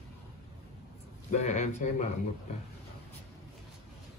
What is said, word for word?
Đây em sẽ mở một